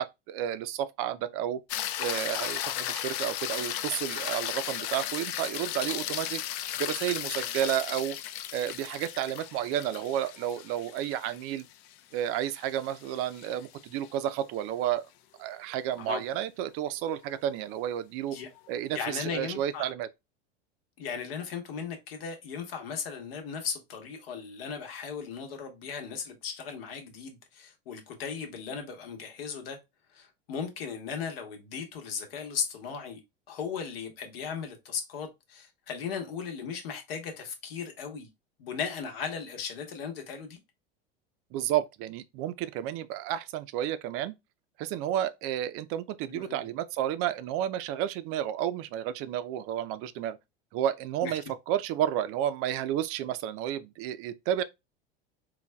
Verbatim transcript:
آآ للصفحة عندك أو آآ صفحة الشركة أو كده، أو يتصل على الرقم بتاعك وينفع يرد عليه أوتوماتيك برسايل مسجلة أو آآ بحاجات تعليمات معيّنة، لو هو لو لو أي عميل آآ عايز حاجة مثلًا ممكن تدّي له كذا خطوة، اللي هو حاجة أها. معيّنة ت توصّله لحاجة تانية، اللي هو يودّي له ي آآ يعني أنا ينفّذ شوية ينفع تعليمات. يعني اللي أنا فهمته منّك كده ينفع مثلًا إن أنا بنفس الطريقة اللي أنا باحاول إن أنا أدرّب بيها الناس اللي بتشتغل معايا جديد، والكُتيب اللي أنا بابقى مجهّزه ده، ممكن إن أنا لو اديته للذكاء الاصطناعي هو اللي يبقى بيعمل التاسكات، خلّينا نقول اللي مش محتاجة تفكير أوي، بناءً على الإرشادات اللي أنا اديتها له دي؟ بالضبط، يعني ممكن كمان يبقى أحسن شوية كمان، بحيث إن هو آآ أنت ممكن تدّي له اهم. تعليمات صارمة إن هو ما يشغّلش دماغه، أو مش ما يشغّلش دماغه، هو طبعًا ما عندوش دماغ، هو إن هو ما يفكّرش برّه، اللي هو ما يهلوسش مثلًا، هو يب ي يتّبع